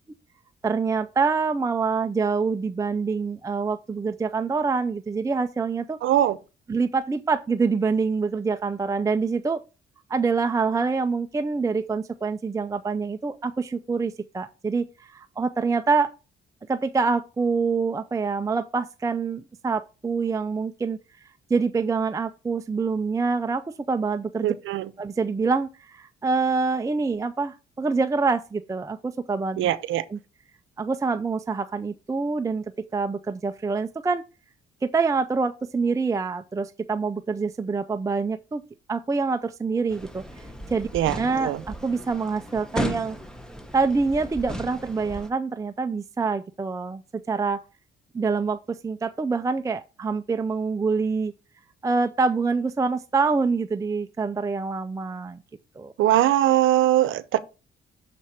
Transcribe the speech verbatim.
Ternyata malah jauh dibanding, eee, waktu bekerja kantoran gitu. Jadi hasilnya tuh Oh. berlipat-lipat gitu dibanding bekerja kantoran dan di situ adalah hal-hal yang mungkin dari konsekuensi jangka panjang itu aku syukuri sih, Kak. Jadi, oh ternyata ketika aku, apa ya, melepaskan satu yang mungkin jadi pegangan aku sebelumnya, karena aku suka banget bekerja, Mhm. nggak bisa dibilang, eee, ini, apa, pekerja keras gitu. Aku suka banget Iya iya. aku sangat mengusahakan itu dan ketika bekerja freelance tuh kan kita yang ngatur waktu sendiri ya, terus kita mau bekerja seberapa banyak tuh ki aku yang ngatur sendiri gitu. Iya, Jadinya betul. aku bisa menghasilkan yang tadinya tidak pernah terbayangkan ternyata bisa gitu loh. Secara dalam waktu singkat tuh bahkan kayak hampir mengungguli, eee, tabunganku selama setahun gitu di kantor yang lama gitu. Wow, te